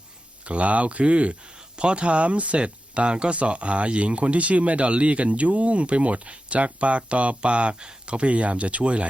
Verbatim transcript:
กล่าวคือพอถามเสร็จต่างก็เสาะหาหญิงคนที่ชื่อแม่ดอลลี่กันยุ่งไปหมดจากปากต่อปากเขาพยายามจะช่วยหลาย